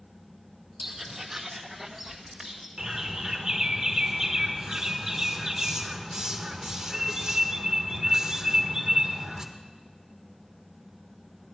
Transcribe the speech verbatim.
(no speech)